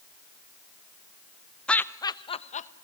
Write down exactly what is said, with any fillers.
(no speech)